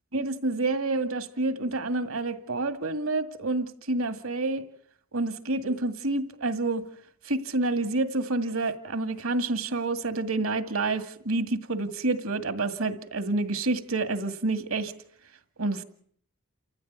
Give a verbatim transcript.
Nee, das ist eine Serie und da spielt unter anderem Alec Baldwin mit und Tina Fey. Und es geht im Prinzip, also fiktionalisiert so von dieser amerikanischen Show Saturday Night Live, wie die produziert wird. Aber es ist halt also eine Geschichte, also es ist nicht echt. Und es